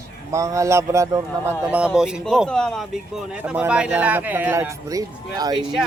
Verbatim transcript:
Mga Labrador naman to mga bossing ko. Big bone to, mga big bone. Ito babae lalaki. Sa mga naghahanap ng large breed ay